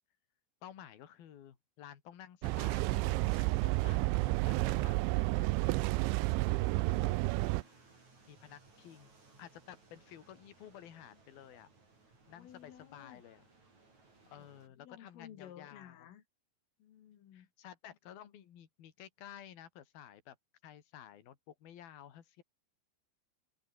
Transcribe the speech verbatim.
เป้าหมายก็คือร้านต้องนั่งสบายมีพนักพิงอาจจะแบบเป็นฟิลเก้าอี้ผู้บริหารไปเลยอะนั่งอุ๊ยสบายๆเลยอะเออแล้วก็ลงทุทำงานยนเยอะานะวอืมๆชาร์จแบตก็ต้องมีมีมีใกล้ๆนะเผื่อสายแบบใครสายโน้ตบุ๊กไม่ยาวถ้าเสียบ